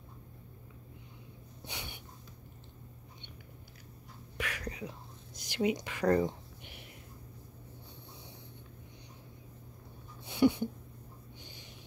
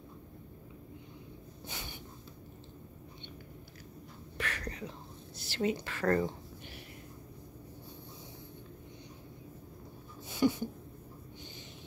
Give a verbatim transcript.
Prue. Sweet Prue.